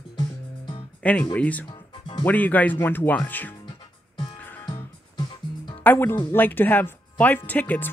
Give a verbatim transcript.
Anyways, what do you guys want to watch? I would like to have five tickets